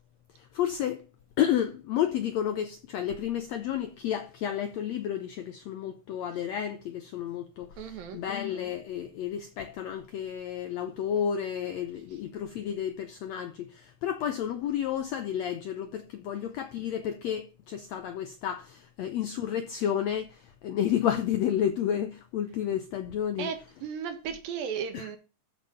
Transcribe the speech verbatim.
Forse molti dicono che, cioè, le prime stagioni, chi ha, chi ha letto il libro dice che sono molto aderenti, che sono molto uh-huh, belle uh-huh. e, e rispettano anche l'autore e i profili dei personaggi, però poi sono curiosa di leggerlo perché voglio capire perché c'è stata questa eh, insurrezione nei riguardi delle tue ultime stagioni. Eh, ma perché